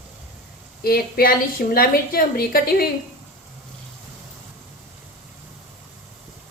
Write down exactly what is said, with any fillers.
एक प्याली शिमला मिर्च बरीक कटी हुई,